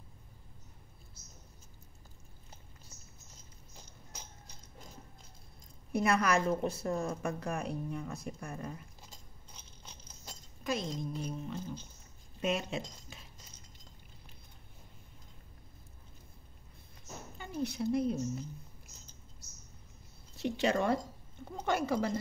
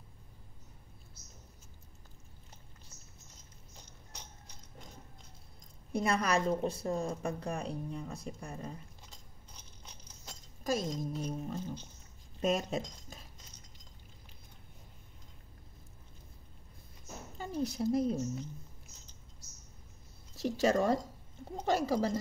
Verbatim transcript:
Hinahalo ko sa pagkain niya kasi para kainin niya yung ano, beret. Ano isa na yun? Chicharon? Kumakain ka ba na?